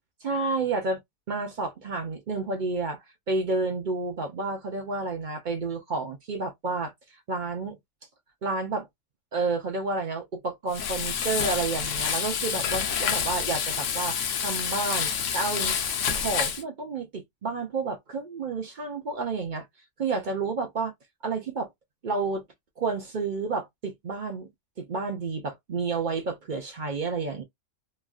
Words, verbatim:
ใช่ อยากจะมาสอบถามนิดหนึ่ง พอดีอะไปเดินดูแบบว่า เขาเรียกว่าอะไรนะ ไปดูของที่แบบว่าร้าน ร้านแบบ เอ่อ เขาเรียกว่าอะไรนะ อุปกรณ์เฟอร์นิเชอร์ อะไรอย่างเงี้ย แล้วก็คือแบบว่า ก็แบบว่าอยากจะแบบว่าทำบ้าน จะเอาของที่มันต้องมีติดบ้าน พวกแบบเครื่องมือช่าง พวกอะไรอย่างเงี้ย คืออยากจะรู้แบบว่าอะไรที่แบบเราควรซื้อแบบติดบ้าน ติดบ้านดี แบบมีเอาไว้แบบเผื่อใช้ อะไรอย่าง